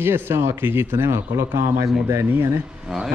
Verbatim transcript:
Injeção, eu acredito, né, mano? Colocar uma mais moderninha, né? Ah, é.